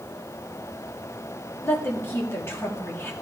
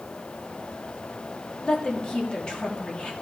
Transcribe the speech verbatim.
Let them keep their trumpery